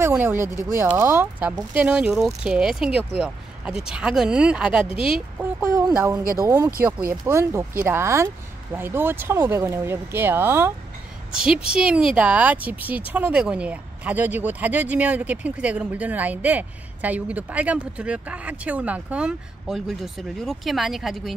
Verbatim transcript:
오백 원에 올려드리고요. 자, 목대는 요렇게 생겼고요. 아주 작은 아가들이 꼬욕꼬욕 나오는 게 너무 귀엽고 예쁜 도끼란 이 아이도 천오백 원에 올려볼게요. 집시입니다. 집시 천오백 원이에요. 다져지고 다져지면 이렇게 핑크색으로 물드는 아이인데, 자, 여기도 빨간 포트를 꽉 채울 만큼 얼굴 도수를 이렇게 많이 가지고 있는